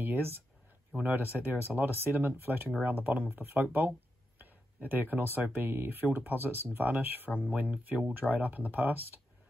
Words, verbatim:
is, you'll notice that there is a lot of sediment floating around the bottom of the float bowl. There can also be fuel deposits and varnish from when fuel dried up in the past.